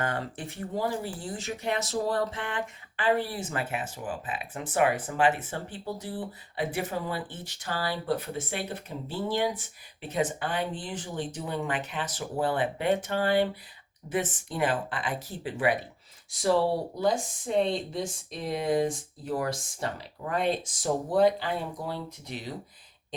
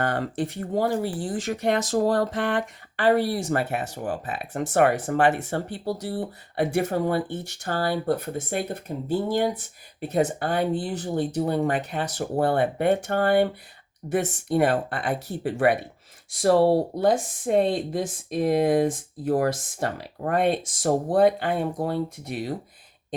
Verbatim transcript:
Um, if you want to reuse your castor oil pack, I reuse my castor oil packs. I'm sorry, somebody, some people do a different one each time, but for the sake of convenience, because I'm usually doing my castor oil at bedtime, this, you know, I, I keep it ready. So let's say this is your stomach, right? So what I am going to do